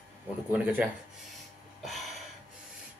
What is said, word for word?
我的锅那个在。